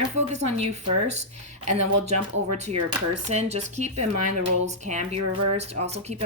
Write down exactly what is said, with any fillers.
Focus on you first, and then we'll jump over to your person. Just keep in mind the roles can be reversed. Also keep in